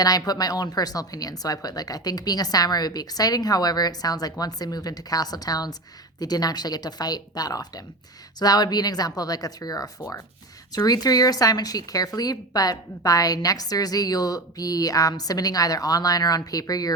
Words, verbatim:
And I put my own personal opinion. So I put like, I think being a samurai would be exciting. However, it sounds like once they moved into castle towns, they didn't actually get to fight that often. So that would be an example of like a three or a four. So read through your assignment sheet carefully, but by next Thursday, you'll be um, submitting either online or on paper your